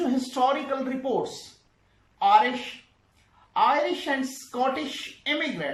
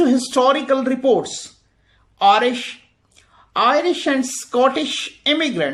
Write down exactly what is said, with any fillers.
historical reports, Irish, Irish and Scottish immigrants